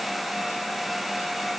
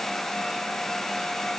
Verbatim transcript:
(no speech)